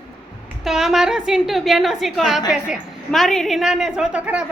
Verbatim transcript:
તો અમારો સિન્ટુ બેનો શીખો આપે છે. મારી રીનાને જો તો ખરાબ